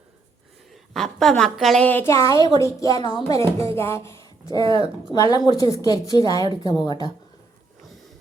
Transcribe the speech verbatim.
അപ്പം മക്കളെ ചായ കുടിക്കുക, നോമ്പരുത്, ചായ വെള്ളം കുടിച്ച് നിസ്കരിച്ച് ചായ കുടിക്കാൻ പോകട്ടോ.